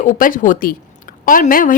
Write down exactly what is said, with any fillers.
उपज होती और मैं वहीं